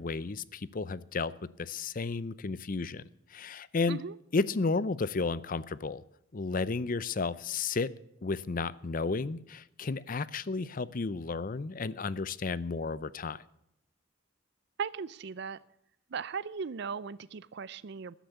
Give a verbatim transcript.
ways people have dealt with the same confusion. And hmm it's normal to feel uncomfortable. Letting yourself sit with not knowing can actually help you learn and understand more over time. I can see that. But how do you know when to keep questioning your